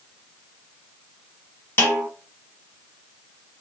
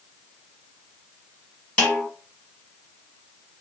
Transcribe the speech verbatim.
(no speech)